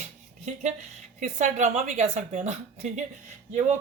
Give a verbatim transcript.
ठीक है, किस्सा ड्रामा भी कह सकते हैं ना, ठीक है। ये वो